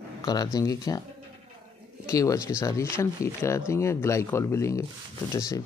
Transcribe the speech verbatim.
करा देंगे क्या, के ओ एच के साथ रिएक्शन हीट करा देंगे, ग्लाइकॉल भी लेंगे तो जैसे